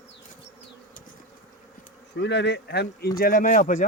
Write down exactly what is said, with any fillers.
Şöyle bir hem inceleme yapacağım.